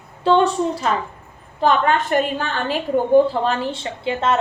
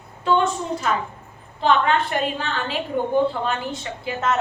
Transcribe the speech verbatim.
તો શું થાય? તો આપણા શરીરમાં અનેક રોગો થવાની શક્યતા